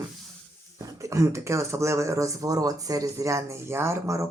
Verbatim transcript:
Такий особливий розворот, це різдвяний ярмарок.